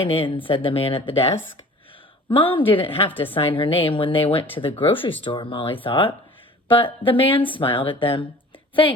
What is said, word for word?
"Sign in," said the man at the desk. Mom didn't have to sign her name when they went to the grocery store, Molly thought. But the man smiled at them. "Thanks."